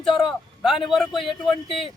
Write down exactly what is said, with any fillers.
దాని వరకు ఎటువంటి